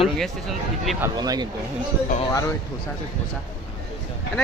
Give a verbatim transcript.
Railway station idli ভাল বনাই কিন্তু। অঁ আৰু ধোচা আছে ধোচা